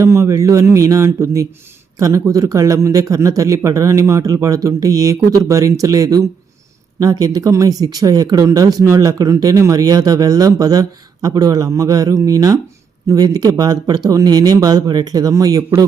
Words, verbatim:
అమ్మ వెళ్ళు అని మీనా అంటుంది. కన్న కూతురు కళ్ళ ముందే కన్న తల్లి పడరాని మాటలు పడుతుంటే ఏ కూతురు భరించలేదు. నాకెందుకమ్మా ఈ శిక్ష? ఎక్కడ ఉండాల్సిన వాళ్ళు అక్కడ ఉంటేనే మర్యాద. వెళ్దాం పదా. అప్పుడు వాళ్ళ అమ్మగారు, మీనా నువ్వెందుకే బాధపడతావు? నేనేం బాధపడట్లేదమ్మా, ఎప్పుడో